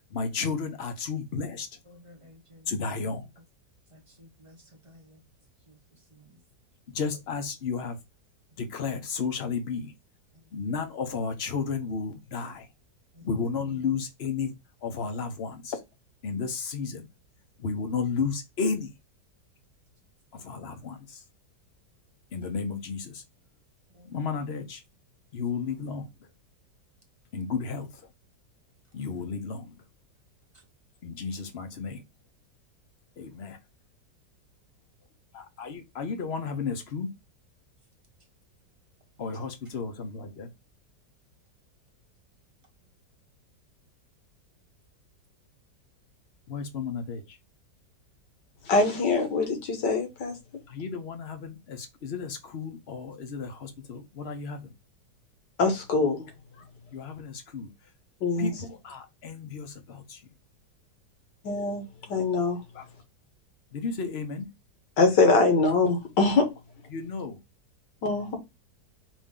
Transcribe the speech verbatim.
My children are too blessed to die young. Just as you have declared, so shall it be. None of our children will die. We will not lose any of our loved ones in this season. We will not lose any of our loved ones. In the name of Jesus. Mama Nadej, you will live long. In good health, you will live long. In Jesus' mighty name. Amen. Are you, are you the one having a screw? Or a hospital or something like that? Where's Mama Nadej? I'm here. What did you say, Pastor? Are you the one having a, is it a school or is it a hospital? What are you having? A school. You're having a school. Yes. People are envious about you. Yeah, I know. Did you say amen? I said I know. You know. Uh-huh.